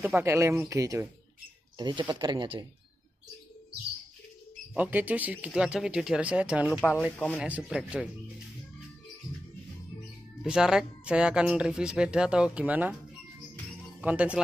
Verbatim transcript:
Itu pakai lem G cuy, jadi cepat keringnya cuy. Oke cuy, gitu aja video dari saya. Jangan lupa like, comment, and subscribe cuy. Bisa rek, saya akan review sepeda atau gimana konten selanjutnya.